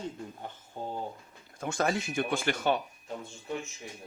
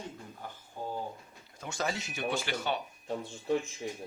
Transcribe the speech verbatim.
Ах, хо. Потому что алиф идет после ха. Там же точка идет.